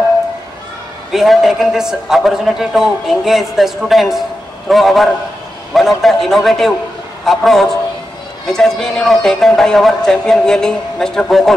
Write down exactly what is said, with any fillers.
We have taken this opportunity to engage the students through our one of the innovative approach which has been you know taken by our champion really Mister Gokul.